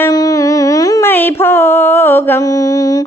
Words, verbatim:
భోగం